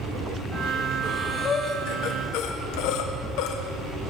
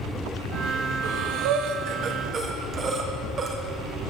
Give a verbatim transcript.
(no speech)